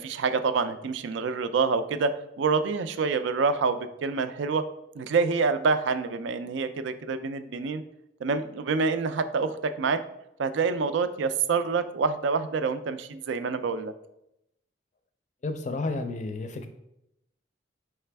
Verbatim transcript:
فيش حاجة طبعًا هتمشي من غير رضاها وكده، وراضيها شوية بالراحة وبالكلمة الحلوة، هتلاقي هي قلبها حَنّ بما إن هي كده، كده بين البنين تمام، وبما إن حتى أختك معاك، فهتلاقي الموضوع اتيسّر لك واحدة، واحدة لو أنت مشيت زي ما أنا باقول لك. هي بصراحة يعني هي فكرة